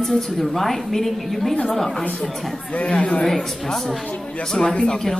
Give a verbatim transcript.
To the right, meaning you made a lot of eye contact. Yeah, yeah, you're very expressive. So I think you can